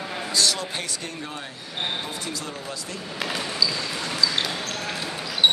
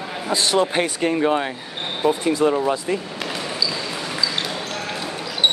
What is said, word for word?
A slow-paced game going. Both teams a little rusty.